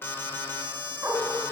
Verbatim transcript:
(no speech)